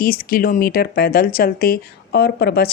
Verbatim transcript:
तीस किलोमीटर पैदल चलते और प्रवचन